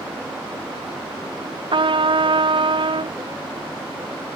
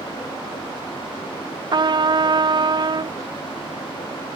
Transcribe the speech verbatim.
(no speech)